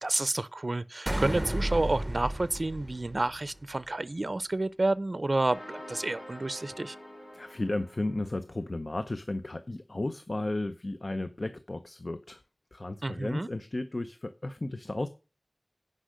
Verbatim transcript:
Das ist doch cool. Können denn Zuschauer auch nachvollziehen, wie Nachrichten von K I ausgewählt werden oder bleibt das eher undurchsichtig? Ja, viele empfinden es als problematisch, wenn K I-Auswahl wie eine Blackbox wirkt. Transparenz Mhm. entsteht durch veröffentlichte